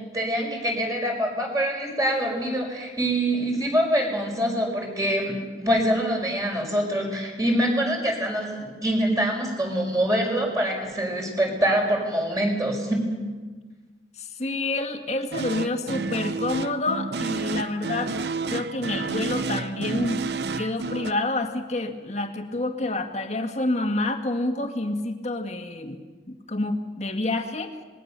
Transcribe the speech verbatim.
Tenían que callar era papá, pero él estaba dormido y, y sí fue vergonzoso porque pues solo nos veían a nosotros y me acuerdo que hasta nos intentábamos como moverlo para que se despertara por momentos. Sí, él, él se durmió súper cómodo y la verdad creo que en el vuelo también quedó privado, así que la que tuvo que batallar fue mamá con un cojincito de como de viaje